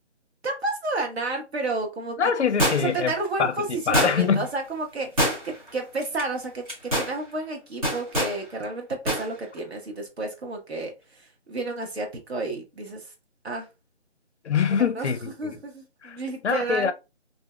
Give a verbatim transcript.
No ganar, pero como No, que, sí, sí, o sí, sea, eh, tener un buen participar. posicionamiento, o sea, como que, que, que pesar, o sea, que, que tengas un buen equipo, que, que realmente pesa lo que tienes y después como que viene un asiático y dices, ah, bueno, Sí, sí, sí. No, sí, literal.